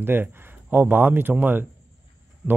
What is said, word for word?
근데 어, 마음이 정말